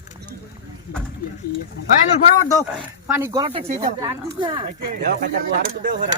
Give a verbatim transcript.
final forward দাও পানি গলা টেকছে এটা আর দিস না দাও কাটা বুহার তো দাও হরে